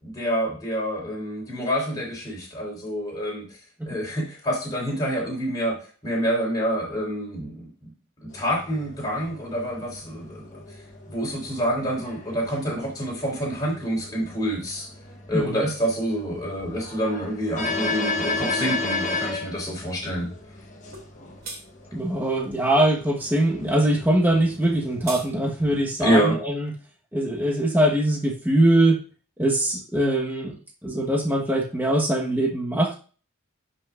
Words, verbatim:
der der, ähm die Moral von der Geschichte. Also, ähm, äh, hast du dann hinterher irgendwie mehr mehr mehr mehr, ähm, Tatendrang oder wa was, äh, wo ist sozusagen dann so oder kommt da überhaupt so 'ne Form von Handlungsimpuls? Äh, oder ist das so, äh lässt du dann irgendwie einfach nur den den Kopf sinken oder kann ich mir das so vorstellen? Oh, ja, Kopf sinken. Also, ich komme da nicht wirklich in Tatendrang, würde ich sagen. Ja. Ähm, es es ist halt dieses Gefühl, es, ähm so dass man vielleicht mehr aus seinem Leben macht